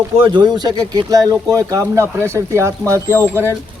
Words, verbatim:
લોકોએ જોયું છે કે કેટલાય લોકોએ કામના પ્રેશરથી આત્મહત્યાઓ કરેલ.